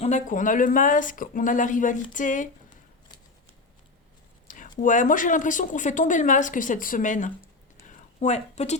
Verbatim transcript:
On a quoi? On a le masque, on a la rivalité. Ouais, moi j'ai l'impression qu'on fait tomber le masque cette semaine. Ouais, petit